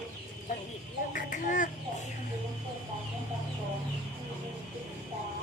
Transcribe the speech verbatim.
Pangit lang kakak.